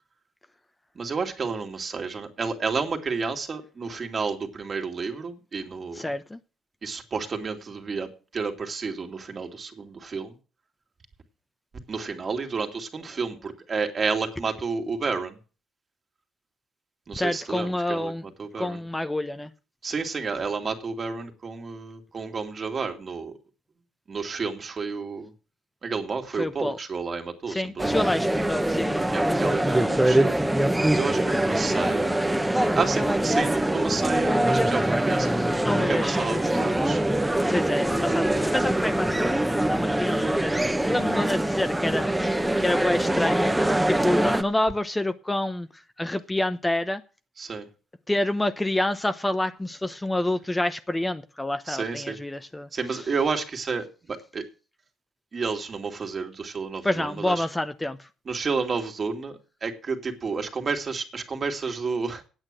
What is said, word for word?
Mas eu acho que ela não me seja. Ela, ela é uma criança no final do primeiro livro e, no, Certo? e supostamente devia ter aparecido no final do segundo filme. No final e durante o segundo filme, porque é, é ela que mata o, o Baron. Não sei se Certo, te com, lembras que é uh, ela que um, matou o com Baron. uma agulha, né? Sim, sim, ela ela mata o Baron com, uh, com o Gomes Jabbar. No, nos filmes foi o. Aquele mal foi Foi o o Paul que Paul. chegou lá e matou Sim, chegou simplesmente. lá e espetou, sim. Yeah, yeah. Get excited. Mas eu Yep. acho que uma saia. Ah, sim, sim, uma saia. Acho que já foi nessa. Não É vejo. passada aos filmes. Pois é, passado. Mas sabe como é que vai acabar? Eu lembro-me de dizer que era, que era bem estranho. Tipo, não, não dava para perceber o quão arrepiante era Sim, ter uma criança a falar como se fosse um adulto já experiente, porque lá está, ela sim, tem as sim. vidas todas. Sim, mas eu acho que isso é. Bem, e e eles não vão fazer do Children of Pois Dune, não, mas vou acho avançar no tempo. no Children of Dune é que tipo, as conversas, as conversas do,